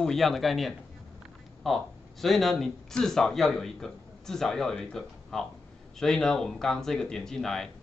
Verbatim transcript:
不一样的概念，哦，所以呢，你至少要有一个，至少要有一个好，所以呢，我们刚刚这个点进来，